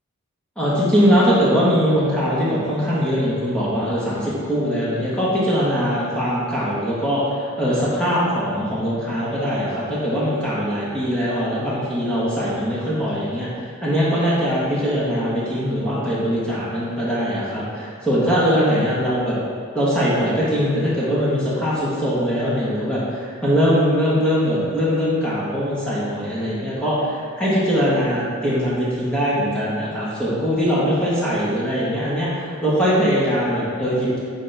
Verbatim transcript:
เอ่อ จริง ๆ แล้วถ้าเกิดว่ามีรองเท้าที่แบบค่อนข้างเยอะอย่างคุณบอกว่า เออ สามสิบ คู่แล้ว อย่างเงี้ย ก็พิจารณาความเก่า แล้วก็ เอ่อ สภาพของ ของรองเท้าก็ได้อะครับ ถ้าเกิดว่ามันเก่าหลายปีแล้วอะ แล้วบางทีเราใส่มันไม่ค่อยบ่อย อย่างเงี้ย อันเนี้ยก็น่าจะพิจารณาเอาไปทิ้ง หรือว่าเอาไปบริจาคนั่นก็ได้อะครับ ส่วนถ้า เออ อันไหนอะเราแบบเราใส่บ่อยก็จริง แต่ถ้าเกิดว่ามันมีสภาพทรุดโทรมแล้วเนี่ย หรือแบบมันเริ่ม เริ่ม เริ่มแบบเริ่ม เริ่มเก่า เพราะว่ามันใส่บ่อย อะไรอย่างเงี้ย ก็ให้พิจารณาเตรียมนำไปทิ้งได้เหมือนกันน่ะครับ ส่วนคู่ที่เราไม่ค่อยใส่ หรืออะไรอย่างเงี้ย อันเนี้ยเราค่อยพยายามแบบ เออ หยิบ